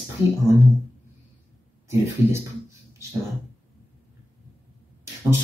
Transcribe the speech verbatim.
l'esprit en nous. Tu es le fruit de l'esprit, justement.